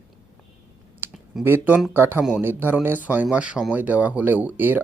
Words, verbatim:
বেতন কাঠামো নির্ধারণে ছয় মাস সময় দেওয়া হলেও এর